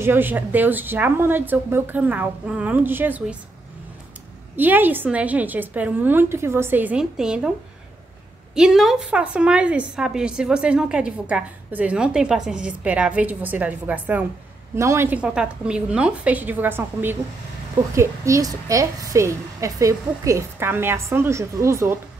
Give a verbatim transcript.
Deus já monetizou com o meu canal, no nome de Jesus. E é isso, né, gente? Eu espero muito que vocês entendam. E não façam mais isso, sabe, gente? Se vocês não querem divulgar, vocês não têm paciência de esperar a vez de você dar divulgação, não entre em contato comigo, não feche divulgação comigo, porque isso é feio. É feio porque ficar ameaçando os outros,